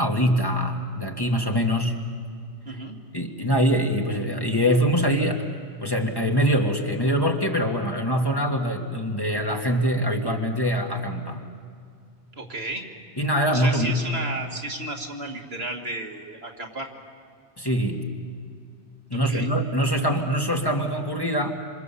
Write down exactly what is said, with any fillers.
horita de aquí más o menos. Ujú. Y, y nada, y, y, pues, y, eh, fuimos ahí, pues en, en medio del bosque, en medio del bosque, pero bueno, en una zona donde, donde la gente habitualmente a- acampa. Ok. Y nada, O era muy sea, sí es bonito. una, sí es una zona literal de acampar. Sí, no, Ok. sé- no, no suele estar, no suele estar muy concurrida,